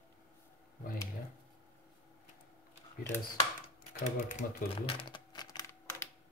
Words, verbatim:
vanilya, biraz kabartma tozu